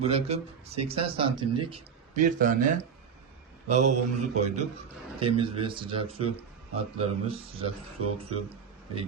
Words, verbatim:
bırakıp seksen santimlik bir tane lavabomuzu koyduk. Temiz ve sıcak su hatlarımız, sıcak su, soğuk su